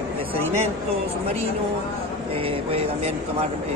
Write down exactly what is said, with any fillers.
de sedimento submarino, eh, puede también tomar eh,